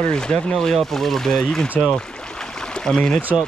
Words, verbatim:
Water is definitely up a little bit. You can tell, I mean, it's up